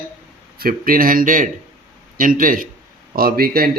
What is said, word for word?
fifteen hundred interest और B का